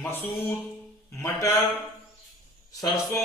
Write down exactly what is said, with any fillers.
मसूर, मटर, सरसों